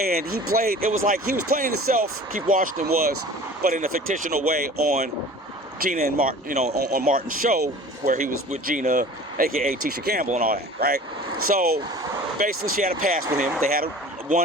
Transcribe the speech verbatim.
And he played, it was like he was playing himself, Keith Washington was, but in a fictional way on Gina and Martin, you know, on, on Martin's show, where he was with Gina, a k a. Tisha Campbell and all that, right? So basically she had a pass with him. They had a